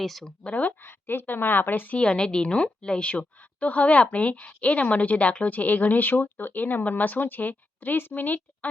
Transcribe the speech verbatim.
લઈશું, બરાબર। તે જ પ્રમાણે આપણે સી અને ડીનું લઈશું। તો હવે આપણે એ નંબરનો જે દાખલો છે એ ગણીશું। તો એ નંબરમાં શું છે ત્રીસ મિનિટ